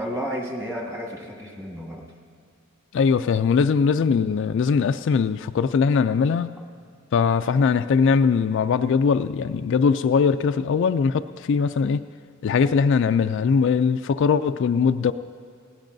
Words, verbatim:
الله عايزين ايه حاجه في الخفيف منه برضه. ايوه فاهم، ولازم لازم ال- لازم نقسم الفقرات اللي احنا هنعملها. ف- فاحنا هنحتاج نعمل مع بعض جدول، يعني جدول صغير كده في الاول، ونحط فيه مثلا ايه الحاجات اللي احنا هنعملها، الم- الفقرات والمدة